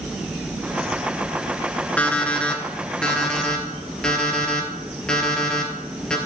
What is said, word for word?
(no speech)